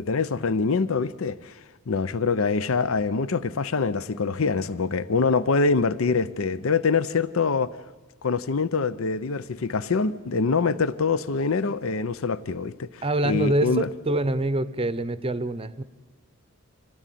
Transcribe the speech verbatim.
tener esos rendimientos, ¿viste? No, yo creo que hay ya hay muchos que fallan en la psicología en eso, porque uno no puede invertir, este, debe tener cierto conocimiento de, de diversificación, de no meter todo su dinero en un solo activo, ¿viste? Hablando Y de eso, inver- tuve un amigo que le metió a Luna.